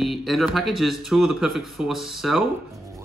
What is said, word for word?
The Android package is two of the Perfect Force cell.